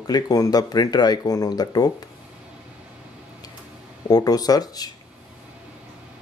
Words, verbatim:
Click on the printer icon on the top. Auto search.